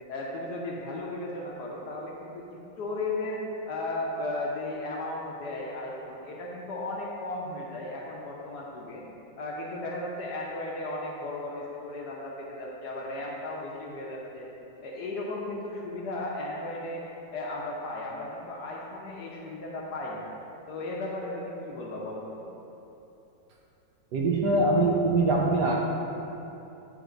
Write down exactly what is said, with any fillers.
আহ, তুমি যদি ভ্যালু বিবেচনা করো তাহলে কিন্তু স্টোরেজের যে অ্যামাউন্ট দেয় আইফোন, এটা কিন্তু অনেক কম হয়ে যায় এখন বর্তমান যুগে। আহ, কিন্তু দেখা যাচ্ছে অ্যান্ড্রয়েডে অনেক বড় বড় স্টোরেজ আমরা পেতে যাচ্ছি, আবার র্যামটাও বেশি হয়ে যাচ্ছে। এ- এইরকম কিন্তু সুবিধা অ্যান্ড্রয়েডে আমরা পাই, আমরা কিন্তু আইফোনে এই সুবিধাটা পাই না। তো এ ব্যাপারে তুমি কি বলবো বলো তো? এই বিষয়ে আমি, তুমি যেমনই